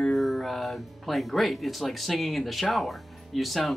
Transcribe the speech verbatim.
you're uh, playing great. It's like singing in the shower. You sound